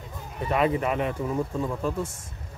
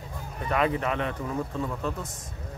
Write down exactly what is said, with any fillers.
اتعاقد على ثمانمية طن بطاطس